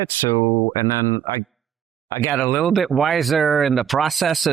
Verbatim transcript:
So, and then I, I got a little bit wiser in the process